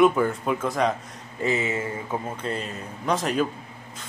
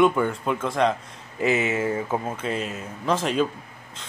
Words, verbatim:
bloopers, porque, o sea, eh, como que, no sé, yo